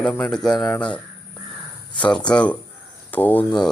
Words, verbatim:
കടമെടുക്കാനാണ് സർക്കാർ പോകുന്നത്.